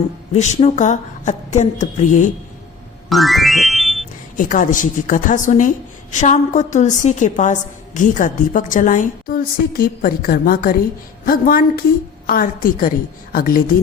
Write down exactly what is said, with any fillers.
विष्णु का अत्यंत प्रिय मंत्र है। एकादशी की कथा सुने, शाम को तुलसी के पास घी का दीपक जलाएं, तुलसी की परिक्रमा करें, भगवान की आरती करें। अगले दिन